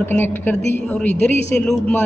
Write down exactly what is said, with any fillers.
connect कर दी और इधर ही से लूप मार